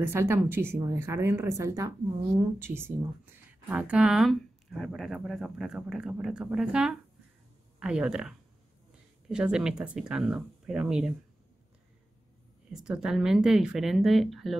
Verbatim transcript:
Resalta muchísimo, el jardín resalta muchísimo. Acá, a ver, por acá, por acá, por acá, por acá, por acá, por acá. Hay otra, que ya se me está secando, pero miren. Es totalmente diferente a lo